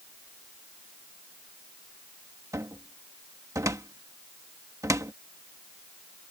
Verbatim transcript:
(no speech)